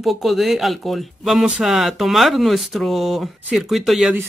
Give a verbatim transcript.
poco de alcohol. Vamos a tomar nuestro circuito ya